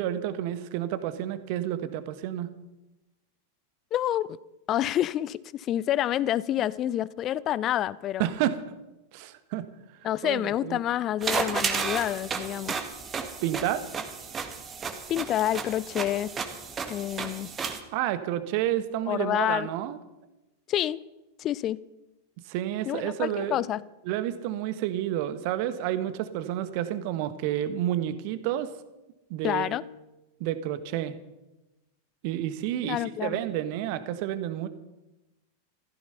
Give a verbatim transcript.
ahorita que me dices que no te apasiona, ¿qué es lo que te apasiona? No, sinceramente así, a ciencia cierta, nada, pero no sé, me gusta más hacer manualidades, digamos. ¿Pintar? Pintar, crochet. Eh, ah, el crochet está muy de moda, ¿no? Sí, sí, sí. Sí, eso, bueno, eso lo, he, cosa. lo he visto muy seguido, ¿sabes? Hay muchas personas que hacen como que muñequitos de, claro. de crochet. Y, y sí, claro, y sí claro. se venden, ¿eh? Acá se venden mucho.